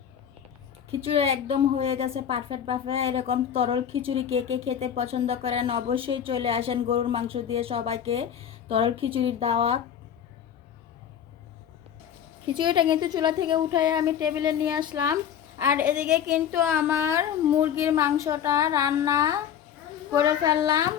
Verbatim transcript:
খিচুড়ি একদম হয়ে গেছে পারফেক্ট পারফেক্ট। এরকম তরল খিচুড়ি কে কে খেতে পছন্দ করেন অবশ্যই চলে আসেন গরুর মাংস দিয়ে সবাইকে তরল খিচুড়ির দাওয়াত। খিচুড়িটা কিন্তু চুলা থেকে উঠাই আমি টেবিলে নিয়ে আসলাম। আর এদিকে কিন্তু আমার মুরগির মাংসটা রান্না করে ফেললাম।